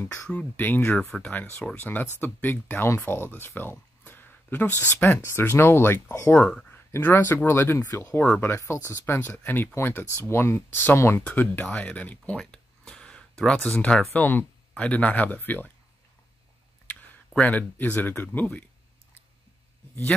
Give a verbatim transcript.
true danger for dinosaurs, and that's the big downfall of this film. There's no suspense. There's no, like, horror. In Jurassic World, I didn't feel horror, but I felt suspense at any point that one, someone could die at any point. Throughout this entire film, I did not have that feeling. Granted, is it a good movie? Yes.